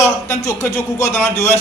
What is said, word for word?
તમે ચોખ્ખે ચોખ્ખું કહો તમારે જોયા